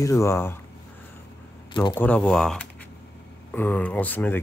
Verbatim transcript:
ビルはのコラボはうんおすすめで